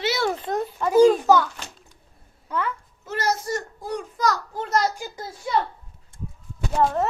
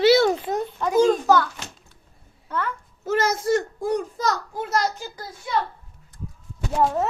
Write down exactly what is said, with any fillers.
Biliyor musunuz? Hadi Urfa. Ha? Burası Urfa. Buradan çıkış yok. Ya